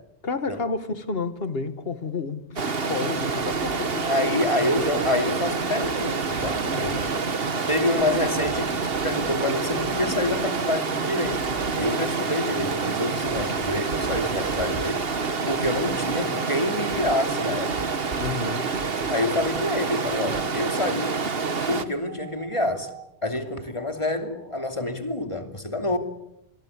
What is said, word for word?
Cara, acaba funcionando também como um psicólogo. Aí, aí, eu, aí eu faço pergunta. Teve um mais recente que perguntou para você por que sair da faculdade do direito. Eu estudei direito, mas eu não estudei direito, eu saí da faculdade do direito. Porque eu não tinha quem me guiasse, né? Uhum. Aí eu falei pra ele, eu falei, olha, eu saí porque eu não tinha quem me guiasse. A gente, quando fica mais velho, a nossa mente muda. Você tá novo.